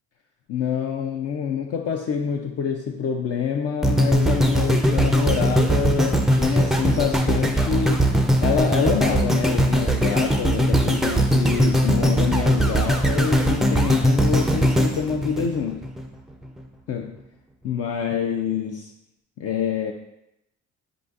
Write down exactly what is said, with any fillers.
Não, nu nunca passei muito por esse problema, mas a minha minha namorada tinha assim bastante. Ela ela amava, né, os meus gatos, ela sempre amava minhas gatas e comigo a gente tem uma vida junto. Mas, eh